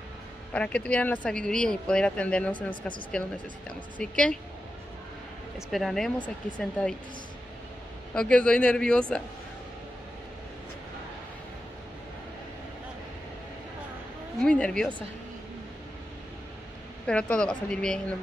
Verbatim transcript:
para que tuvieran la sabiduría y poder atendernos en los casos que lo necesitamos. Así que esperaremos aquí sentaditos, aunque estoy nerviosa. Muy nerviosa, pero todo va a salir bien.